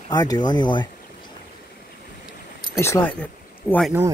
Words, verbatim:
I do anyway. It's like white noise.